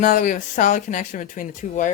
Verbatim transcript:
Now that we have a solid connection between the two wires,